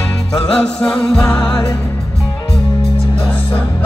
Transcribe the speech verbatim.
to love somebody, to love somebody.